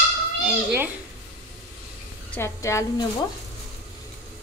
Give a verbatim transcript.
এই যে চারটে আলু নেব।